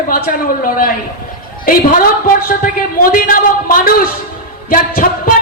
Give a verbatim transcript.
বাঁচানোর লড়াই। এই ভারতবর্ষ থেকে মোদী নামক মানুষ যার ছাপ্পান্ন